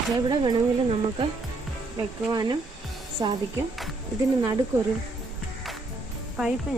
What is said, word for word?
എവിടെ വേണമെങ്കിലും നമുക്ക് വെക്കുവാനും സാധിക്കും. ഇതിന് നടുക്കൊരു പൈപ്പ്